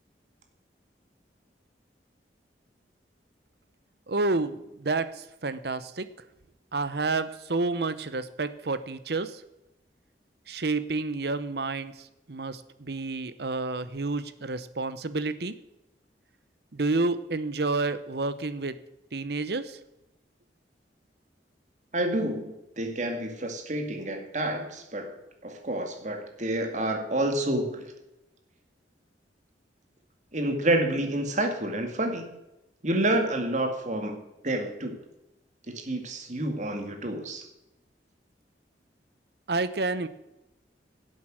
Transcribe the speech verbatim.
Oh, that's fantastic. I have so much respect for teachers. Shaping young minds must be a huge responsibility. Do you enjoy working with teenagers? I do. They can be frustrating at times, but of course, but they are also incredibly insightful and funny. You learn a lot from them too. It keeps you on your toes. I can